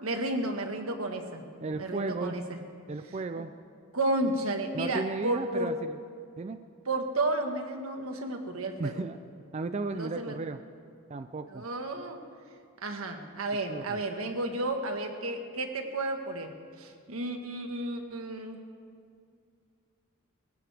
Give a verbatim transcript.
Me rindo, me rindo con esa. El Me rindo con fuego, esa. el fuego. Cónchale, No tiene mira, vida, por, pero sí. por, Dime. por todos los medios no, no se me ocurría el fuego. A mí tampoco se No me se me... ocurrió. Tampoco. No. Ajá, a ver, a ver, vengo yo a ver qué, qué te puedo poner. Mm, mm, mm, mm.